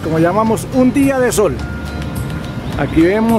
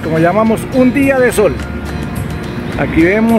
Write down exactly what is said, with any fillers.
como llamamos un día de sol. Aquí vemos